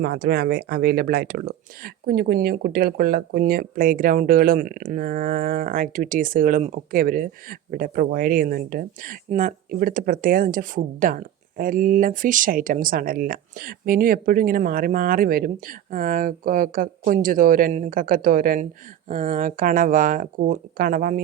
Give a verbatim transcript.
മാത്രമേ അവൈ അവൈലബിൾ ആയിട്ടുള്ളൂ. കുഞ്ഞു കുഞ്ഞു കുട്ടികൾക്കുള്ള കുഞ്ഞ് പ്ലേ ഗ്രൗണ്ടുകളും ആക്ടിവിറ്റീസുകളും ഒക്കെ ഇവർ ഇവിടെ പ്രൊവൈഡ് ചെയ്യുന്നുണ്ട്. എന്നാൽ ഇവിടുത്തെ പ്രത്യേകത എന്ന് വെച്ചാൽ ഫുഡാണ്. എല്ലാം ഫിഷ് ഐറ്റംസാണ് എല്ലാം. മെനു എപ്പോഴും ഇങ്ങനെ മാറി മാറി വരും. കൊഞ്ച് തോരൻ, കക്കത്തോരൻ, കണവ, കൂ കണവ മീൻ